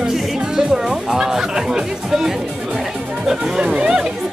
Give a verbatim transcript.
She's a good girl. Uh, mm.